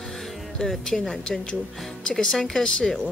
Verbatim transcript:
的天然珍珠。这个三颗是我